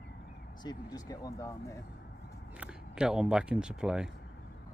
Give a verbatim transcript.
See if we can just get one down there. Get one back into play.